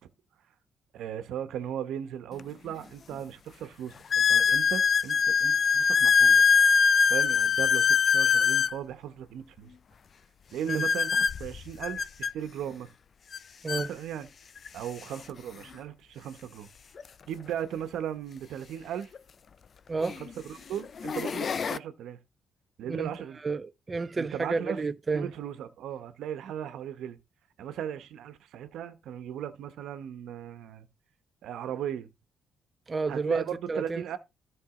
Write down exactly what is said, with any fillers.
آه سواء كان هو بينزل او بيطلع، انت مش هتخسر فلوسك، انت انت انت انت فلوسك محفوظه، فاهم؟ يعني الدهب لو سبت شهر شهرين فهو بيحفظ لك قيمه فلوسك، لان مثلا انت حاطط عشرين الف تشتري جرام مثلا مثلا يعني، او خمسة جرام، عشرين الف تشتري خمسة جرام، جيب بعت مثلا بتلاتين الف اه خمسة جرام دول انت بتكسب عشرة آلاف، لان ال عشرة قيمة انت الحاجة معاك نفس غليت قيمه تاني. فلوسك. اه هتلاقي الحاجه حواليك غلي، يعني مثلا ال عشرين الف ساعتها كانوا يجيبوا لك مثلا آه، آه، عربيه، اه هتلاقي دلوقتي برضو ال التلاتين تلاتين